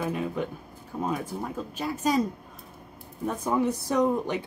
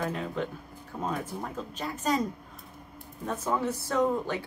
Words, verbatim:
I know, but come on, it's Michael Jackson. And that song is so, like,